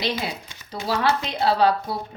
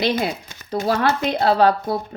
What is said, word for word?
है तो वहाँ पे अब आपको